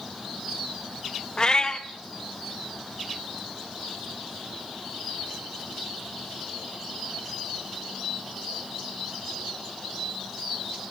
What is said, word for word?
(no speech)